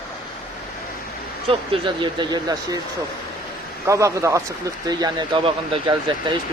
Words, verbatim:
Çox gözəl yerdə yerləşir, çox. Qabağı da açıqlıqdır, yəni qabağında gələcəkdə heç bir